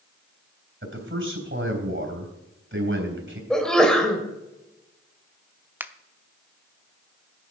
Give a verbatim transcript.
At the first supply of water, they went into camp.